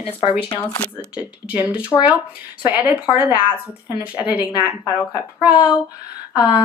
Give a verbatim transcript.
Fitness Barbie channel since it's a gym tutorial. So I edited part of that, so I have to finish editing that in Final Cut Pro. Um,